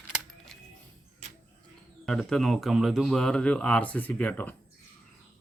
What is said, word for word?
അടുത്ത നോക്കാം നമ്മളിതും വേറൊരു ആർ സി സി ബി ആട്ടോ.